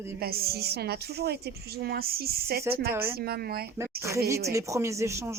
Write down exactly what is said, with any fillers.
Bah six, on a toujours été plus ou moins six, sept maximum, ouais. Même très vite, ouais. Les premiers échanges